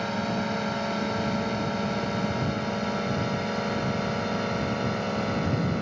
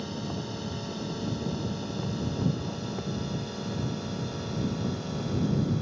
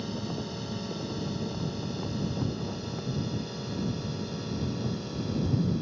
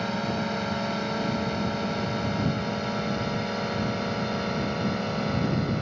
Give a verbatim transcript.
(no speech)